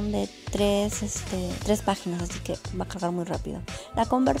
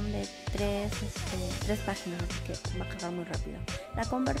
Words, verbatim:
de tres, este, tres páginas, así que va a cargar muy rápido. La conversión